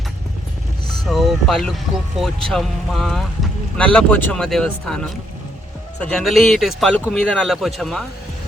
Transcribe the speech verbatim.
So పలుకు పోచమ్మ, నల్ల పోచమ్మ దేవస్థానం. So generally it is పలుకు మీద నల్ల పోచమ్మ.